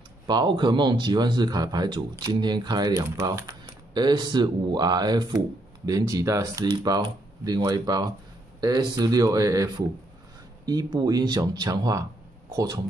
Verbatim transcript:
宝可梦集幻式卡牌组今天开两包 S 五 R F 连几大师一包，另外一包 S 六 A F 伊布英雄强化扩充。